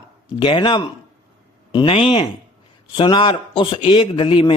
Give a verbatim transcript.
गहना नहीं है, सुनार उस एक डली में